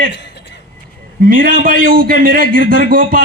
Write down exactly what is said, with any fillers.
મીરાબાઈ એવું કે મેરે ગિરધર ગોપાલ